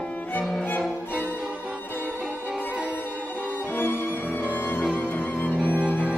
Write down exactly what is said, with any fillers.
(no speech)